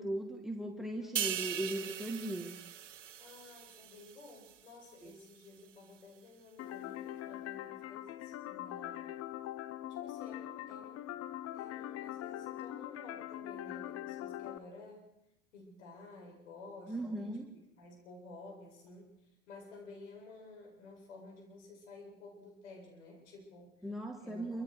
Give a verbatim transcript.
tudo e vou preenchendo o livro todinho. Ah, tá bem bom. Nossa, esses dias eu tava até vendo ali pra mim, tipo assim, eu, eu, às vezes você toma um pouco também, né? Tem pessoas que adora pintar e gostam, né? Tipo, Uhum. que faz por hobby, assim. Mas também é uma, uma forma de você sair um pouco do tédio, né? Tipo, Nossa, é eu não muito.